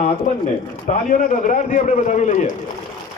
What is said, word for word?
આગમનને તાલીઓના ગગડાટથી આપણે વધાવી લઈએ.